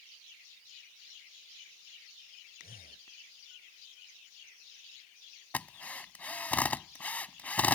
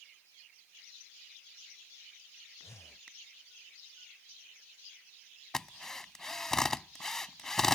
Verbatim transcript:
(no speech)